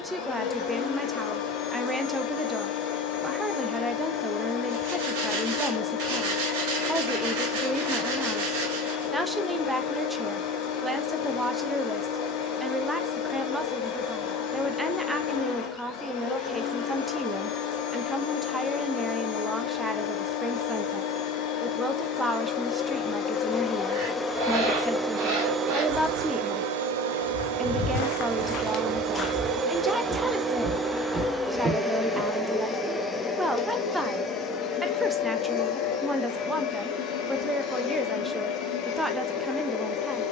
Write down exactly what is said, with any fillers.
Too glad to abandon my tower, I ran to open the door; but hardly had I done so when I remained petrified and dumb with surprise, hardly able to believe my own eyes. Now she leaned back in her chair, glanced at the watch at her wrist, and relaxed the cramped muscles of her body. They would end the afternoon with coffee and little cakes in some tea room, and come home tired and merry in the long shadows of the spring sunset, with wilted flowers from the street markets in her hand. Margaret said simply, "I was out to meet her," and began slowly to draw on her gloves. "And Jack Tennyson!" shouted Lily Allen delightedly. "Well, what fun! At first, naturally, one doesn't want them; for three or four years, I'm sure, the thought doesn't come into one's head.